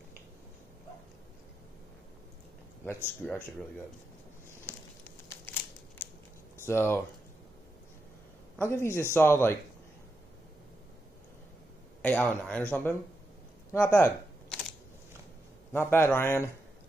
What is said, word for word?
That's actually really good. So, I'll give these a solid, like, eight out of nine or something. Not bad. Not bad, Ryan.